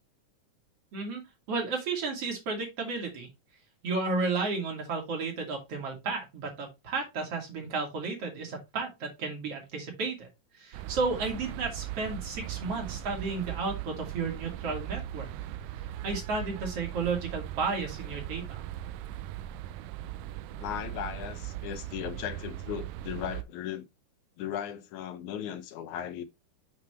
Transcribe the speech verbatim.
Mhm. Well, efficiency is predictability. You are relying on a calculated optimal path, but a path that has been calculated is a path that can be anticipated. So I did not spend six months studying the output of your neutral network. I studied the psychological bias in your data. My bias is the objective truth derived, derived derived from millions of highly